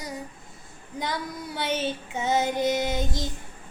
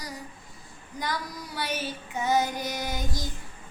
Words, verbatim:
നമ്മൾ കരയിൽ